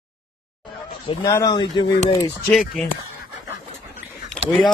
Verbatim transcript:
But not only do we raise chicken, we also